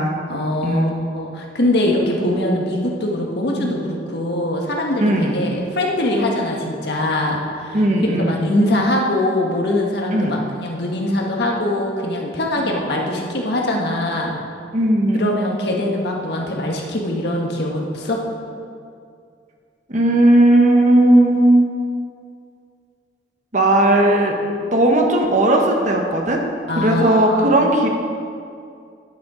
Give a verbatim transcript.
어, 근데 이렇게 보면 미국도 그렇고 호주도 그렇고 사람들이 음, 되게 프렌들리 하잖아, 진짜. 음, 그러니까 막 음, 인사하고 모르는 사람도 막 음, 그냥 눈인사도 하고 그냥 편하게 막 말도 시키고 하잖아. 그러면 음, 걔네는 막 너한테 말 시키고 이런 기억은 없어? 음, 말, 너무 좀 어렸을 때였거든? 그래서 그런 아, 기,